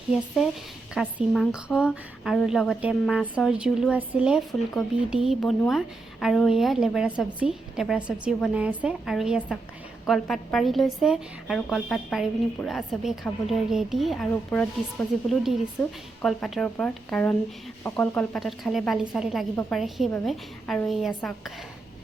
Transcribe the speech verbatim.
আছে খাচী মাংস আৰু লগতে মাছৰ জোলো আছিলে ফুলকবি দি বনোৱা আৰু এয়া লেবেৰা চব্জি লেবেৰা চব্জিও বনাই আছে আৰু এয়া চাওক কলপাত পাৰি লৈছে আৰু কলপাত পাৰি পিনি পুৰা চবেই খাবলৈ ৰেডি আৰু ওপৰত ডিছপজিবলো দি দিছোঁ কলপাতৰ ওপৰত কাৰণ অকল কলপাতত খালে বালি চালি লাগিব পাৰে সেইবাবে আৰু এয়া চাওক